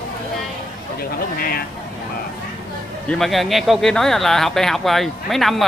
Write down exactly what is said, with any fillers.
Trường học lớp mười hai hả? À. Vì mà nghe cô kia nói là học đại học rồi mấy năm rồi.